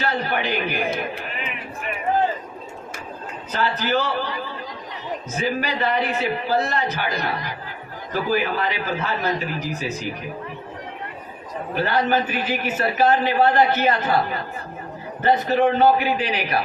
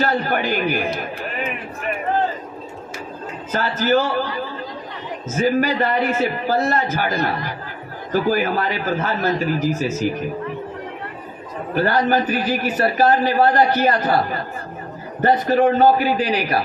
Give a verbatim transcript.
चल पड़ेंगे। साथियों, जिम्मेदारी से पल्ला झाड़ना तो कोई हमारे प्रधानमंत्री जी से सीखे। प्रधानमंत्री जी की सरकार ने वादा किया था दस करोड़ नौकरी देने का।